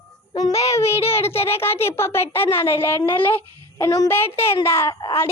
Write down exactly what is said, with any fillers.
മുമ്പേ വീഡിയോ എടുത്തതിനെക്കാട്ടി ഇപ്പം പെട്ടെന്നാണല്ലേ എണ്ണല്ലേ മുമ്പേത്തെ എന്താ